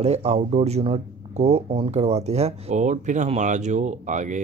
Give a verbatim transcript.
outdoor unit को on करवाते हैं और फिर हमारा जो आगे